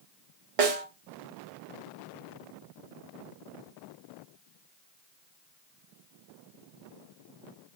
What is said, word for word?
(no speech)